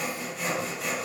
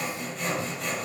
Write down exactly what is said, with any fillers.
(no speech)